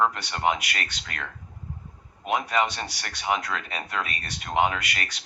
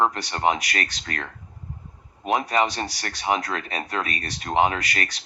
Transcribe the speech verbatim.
Purpose of On Shakespeare. one thousand six hundred thirty is to honor Shakespeare.